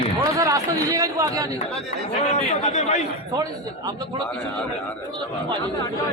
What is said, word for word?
थोड़ा सा रास्ता दीजिएगा इनको आगे आने। थोड़ी आप लोग थोड़ा पीछे